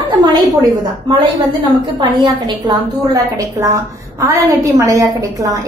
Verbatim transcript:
அந்த மழை பொழிவு தான். மழை வந்து நமக்கு பனியா கிடைக்கலாம், தூரலா கிடைக்கலாம், ஆலங்கட்டி மழையா கிடைக்கலாம்.